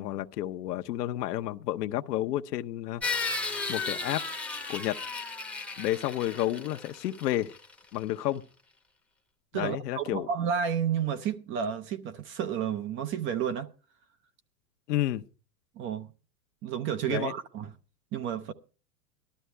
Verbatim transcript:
hoặc là kiểu uh, trung tâm thương mại đâu, mà vợ mình gắp gấu ở trên uh, một cái app của Nhật. Đấy, xong rồi gấu là sẽ ship về bằng được không. Tức là Đấy, thế là kiểu online nhưng mà ship là ship là thật sự là nó ship về luôn á. ừ Ồ, giống kiểu chơi game đấy online mà. Nhưng mà